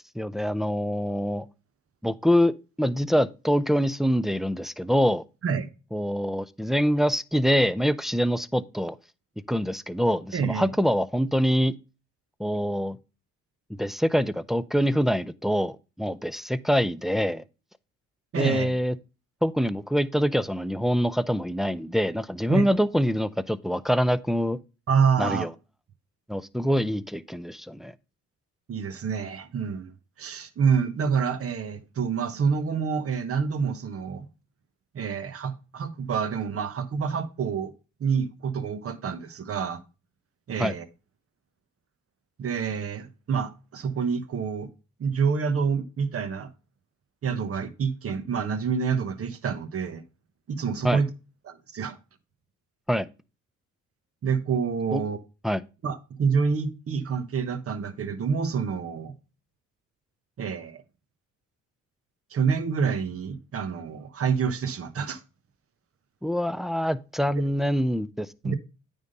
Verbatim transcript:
ですよね。あのー僕、まあ、実は東京に住んでいるんですけど、はい。こう、自然が好きで、まあ、よく自然のスポット行くんですけど、で、その白ええ馬は本当に、こう、別世界というか東京に普段いると、もう別世界で、ええで、特に僕が行った時はその日本の方もいないんで、なんか自分がええどこにいるのかちょっとわからなくなるああような、すごいいい経験でしたね。いいですね。うん。うん、だから、えーっと、まあ、その後も、えー何度もその、えーは白馬でも、まあ、白馬八方に行くことが多かったんですが、はい。えーで、まあ、そこに、こう、常宿みたいな宿が一軒、まあ、馴染みの宿ができたので、いつもそはい。こに行ったんですよ。はい。で、お、こはい。う、まあ、非常にいい関係だったんだけれども、その、えー去年ぐらいに、あの、廃業してしまったと。うわー、残念ですね。